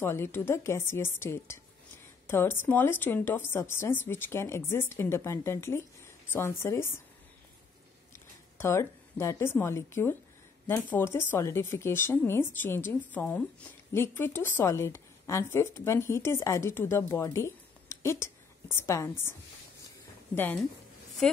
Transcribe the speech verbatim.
solid to the gaseous state. Third, smallest unit of substance which can exist independently. So answer is third, that is molecule. Then fourth is solidification, means changing from liquid to solid. And fifth, when heat is added to the body, it expands. Then